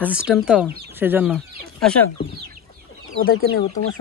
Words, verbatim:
Assistant তো সেজন্য। আসো ওদেরকে নেবো তোমার